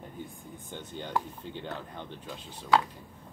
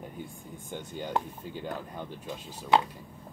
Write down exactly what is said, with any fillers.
that he's, he says he, he figured out how the drushes are working.